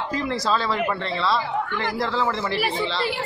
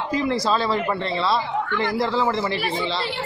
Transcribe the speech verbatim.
Evening சாலை மாதிரி பண்றீங்களா இல்ல இந்த இடத்துல மட்டும் பண்ணிட்டு இருக்கீங்களா?